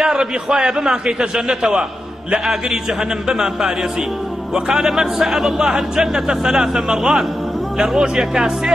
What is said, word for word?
يا ربي خوايا بمان كيت جنتوا لا أجري جهنم بمان باريزي. وقال من سأل الله الجنة ثلاث مرات لروجيا كاسي